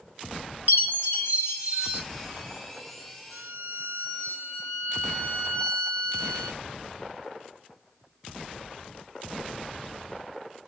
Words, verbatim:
(no speech)